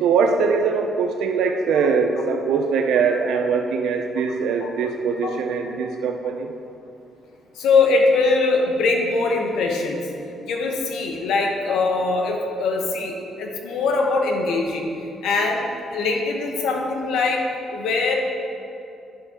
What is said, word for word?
So what's the reason of posting like uh, suppose like uh, I am working as this uh, this position in this company? So it will bring more impressions. You will see, like, uh, if, uh, see, it's more about engaging. And LinkedIn is something like where